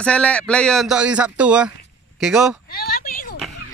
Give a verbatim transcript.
select player untuk hari Sabtu ah. Okay go.